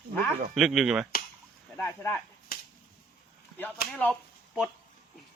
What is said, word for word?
ลึกลึกอยู่ไหมใช้ได้ใช้ได้เดี๋ยวตอนนี้เราปลด